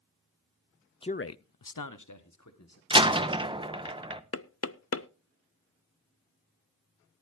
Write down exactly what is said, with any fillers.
Curate, astonished at his quickness.